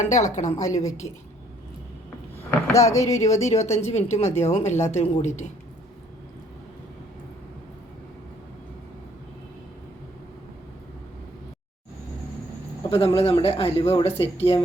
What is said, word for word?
രണ്ട് ഇളക്കണം അലുവയ്ക്ക്. ഇതാകെ ഒരു ഇരുപത് ഇരുപത്തഞ്ച് മിനിറ്റ് മതിയാവും എല്ലാത്തിനും കൂടിയിട്ട്. അപ്പോൾ നമ്മൾ നമ്മുടെ അലുവ ഇവിടെ സെറ്റ് ചെയ്യാൻ